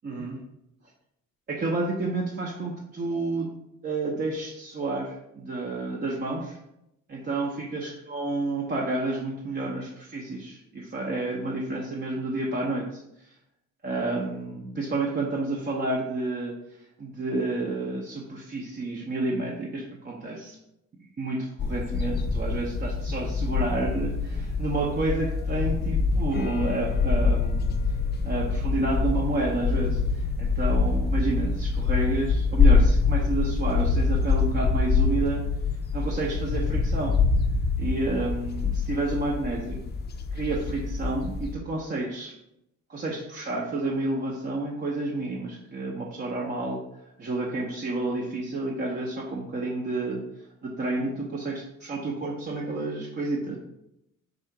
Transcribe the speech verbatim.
Uhum. Aquilo basicamente faz com que tu eh, deixes de suar de- das mãos, então ficas com, pá, agarras muito melhor nas superfícies e fa- é uma diferença mesmo do dia para a noite. Um, principalmente quando estamos a falar de, de superfícies milimétricas, que acontece muito recorrentemente. Tu às vezes estás só a segurar numa coisa que tem tipo a, a, a profundidade de uma moeda, às vezes. Então, imagina, se escorregas, ou melhor, se começas a suar ou se tens a pele um bocado mais úmida, não consegues fazer fricção. E um, se tiveres o magnésio, cria fricção e tu consegues consegues puxar, fazer uma elevação em coisas mínimas que uma pessoa normal julga que é impossível ou difícil e que às vezes só com um bocadinho de, de treino tu consegues puxar o teu corpo só naquelas coisitas.